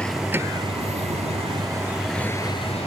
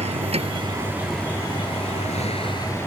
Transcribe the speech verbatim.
(no speech)